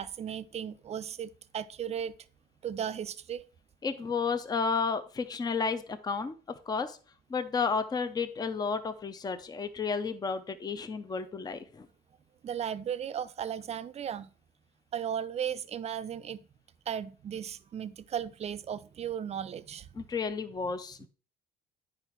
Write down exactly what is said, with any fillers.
Fascinating. Was it accurate to the history? It was a fictionalized account, of course, but the author did a lot of research. It really brought that ancient world to life. The Library of Alexandria. I always imagine it at this mythical place of pure knowledge. It really was.